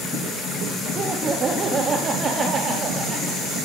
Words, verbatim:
(no speech)